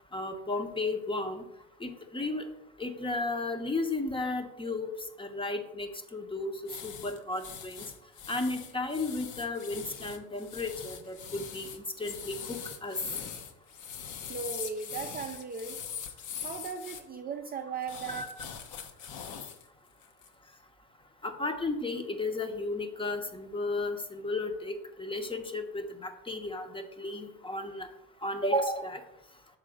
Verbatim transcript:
uh, Pompeii worm. It re- it uh, lives in the tubes uh, right next to those super hot vents, and it tile with a wind temperature that could be instantly cook us. No way, that's unreal. How does it even survive that? Apparently, it is a unique uh, symbol, symbiotic relationship with the bacteria that live on on its back.